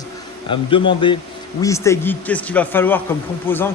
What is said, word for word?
à me demander, oui, Stay Geek, qu'est-ce qu'il va falloir comme composant,